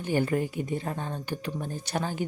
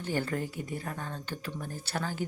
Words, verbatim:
ಎಲ್ಲರೂ ಹೇಗಿದ್ದೀರಾ? ನಾನಂತೂ ತುಂಬಾ ಚೆನ್ನಾಗಿದ್ದೀನಿ.